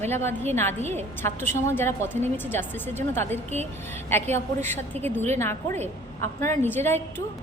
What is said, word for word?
ঝামেলা বাঁধিয়ে না দিয়ে ছাত্র সমাজ যারা পথে নেমেছে জাস্টিসের জন্য তাদেরকে একে অপরের সাথে থেকে দূরে না করে আপনারা নিজেরা একটু